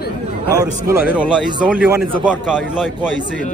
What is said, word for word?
Our scholar, Allah, he's the only one in the park. I like what he's saying.